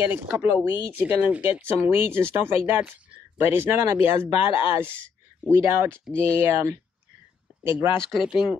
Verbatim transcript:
get a couple of weeds. You're gonna get some weeds and stuff like that, but it's not gonna be as bad as without the um, the grass clipping